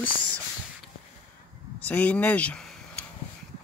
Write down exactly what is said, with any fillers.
Ça y est, il neige.